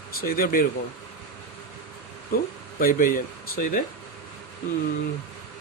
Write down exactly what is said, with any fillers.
So இது எப்படி இருக்கும் two by by N. So இதை